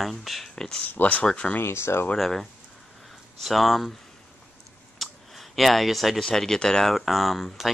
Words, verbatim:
It's less work for me, so whatever. So, um, yeah, I guess I just had to get that out. Um, thank